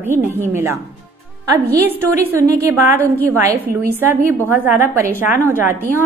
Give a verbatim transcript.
भी नहीं मिला। अब ये स्टोरी सुनने के बाद उनकी वाइफ लुइसा भी बहुत ज्यादा परेशान हो जाती है